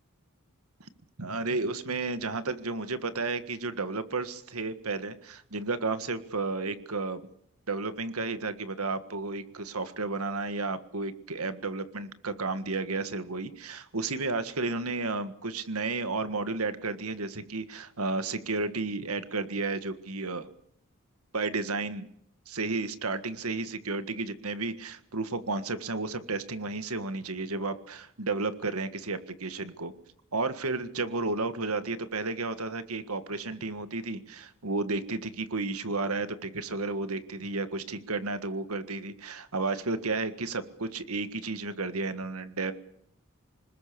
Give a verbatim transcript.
अरे उसमें जहां तक जो मुझे पता है कि जो डेवलपर्स थे पहले, जिनका काम सिर्फ अ, एक डेवलपिंग का ही था, कि मतलब आपको एक सॉफ्टवेयर बनाना है या आपको एक ऐप डेवलपमेंट का काम दिया गया सिर्फ वही, उसी में आजकल इन्होंने अ, कुछ नए और मॉड्यूल ऐड कर दिए हैं, जैसे कि सिक्योरिटी ऐड कर दिया है, जो कि बाय डिजाइन से ही, स्टार्टिंग से ही सिक्योरिटी के जितने भी प्रूफ ऑफ कॉन्सेप्ट्स हैं वो सब टेस्टिंग वहीं से होनी चाहिए जब आप डेवलप कर रहे हैं किसी एप्लीकेशन को। और फिर जब वो रोल आउट हो जाती है, तो पहले क्या होता था कि एक ऑपरेशन टीम होती थी, वो देखती थी कि कोई इशू आ रहा है तो टिकट्स वगैरह वो देखती थी, या कुछ ठीक करना है तो वो करती थी। अब आजकल क्या है कि सब कुछ एक ही चीज में कर दिया है इन्होंने,